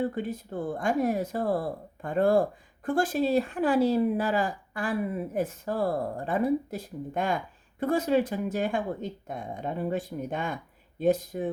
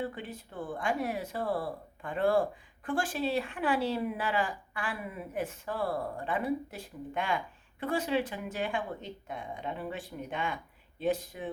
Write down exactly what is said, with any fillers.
그리스도 안에서 바로 그것이 하나님 나라 안에서라는 뜻입니다. 그것을 전제하고 있다라는 것입니다. 예수